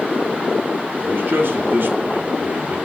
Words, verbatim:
It's just at this point.